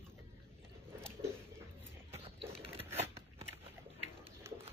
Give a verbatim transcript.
(no speech)